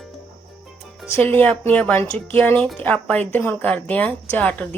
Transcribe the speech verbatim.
ਛਿੱਲੀਆਂ ਆਪਣੀਆਂ ਬਣ ਚੁੱਕੀਆਂ ਨੇ ਤੇ ਆਪਾਂ ਇੱਧਰ ਹੁਣ ਕਰਦੇ ਆਂ ਚਾਟ ਦੀ